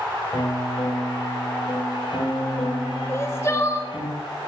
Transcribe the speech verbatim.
Please don't.